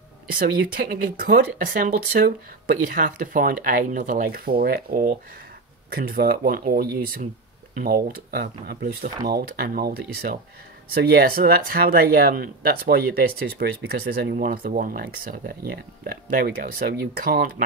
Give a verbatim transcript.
So you technically could assemble two, but you'd have to find another leg for it, or convert one, or use some mold, um, a blue stuff mold, and mold it yourself. So yeah, so that's how they. Um, that's why you, there's two sprues, because there's only one of the one leg. So that, yeah, that, there we go. So you can't